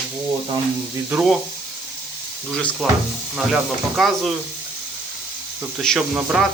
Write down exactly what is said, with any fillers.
Було там відро. Дуже складно. Наглядно показую. Тобто, щоб набрати,